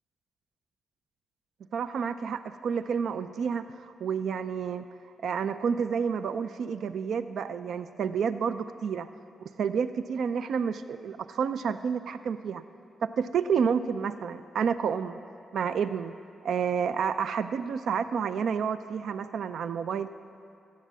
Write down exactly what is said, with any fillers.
بصراحة معاكِ حق في كل كلمة قُلتيها، ويعني آآ أنا كنت زي ما باقول في إيجابيات بقى يعني السلبيات برضه كتيرة، والسلبيات كتيرة إن إحنا مش الأطفال مش عارفين نتحكّم فيها. طَب تفتكري ممكن مثلًا أنا كأم مع ابني آآ أ أحدد له ساعات معيّنة يقعد فيها مثلًا على الموبايل؟